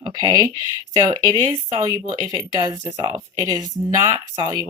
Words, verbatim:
Okay, so it is soluble if it does dissolve. It is not soluble